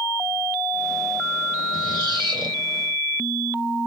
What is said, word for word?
(no speech)